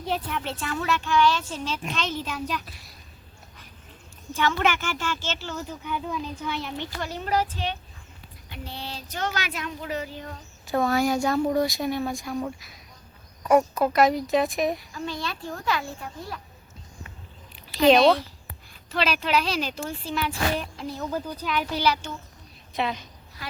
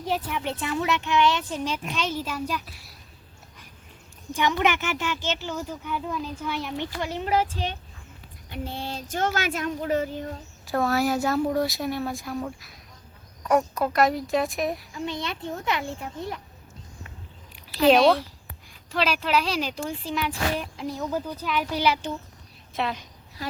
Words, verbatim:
ગયા છે આપણે જાંબુડા ખાવા આવ્યા છે મેં ખાઈ લીધા આમ જા જાંબુડા ખાધા કેટલું બધું ખાધું અને જો અહીંયા મીઠો લીમડો છે અને જો આ જાંબુડો રહ્યો જો અહીંયા જાંબુડો છે ને એમાં જાંબુડા કોક કોક આવી ગયા છે અમે અહીંયાથી ઉતાર લીધા પેલા એવો થોડા થોડા હે ને તુલસીમાં છે અને એવું બધું છે હાલ પેલા તું ચાલ